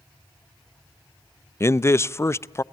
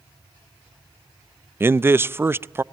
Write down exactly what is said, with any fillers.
In this first part,